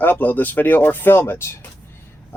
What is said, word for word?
upload this video or film it.